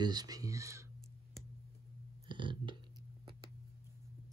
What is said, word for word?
this piece and